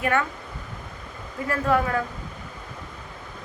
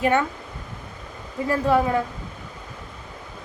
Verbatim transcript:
പിന്നെന്ത് വാങ്ങണം?